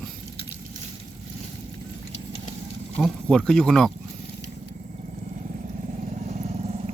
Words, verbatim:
อ๋อขวดก็อยู่ข้างนอก